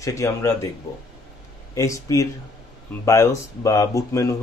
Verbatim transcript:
সেটি আমরা দেখব। এইচপির বায়োস বা বুট মেনু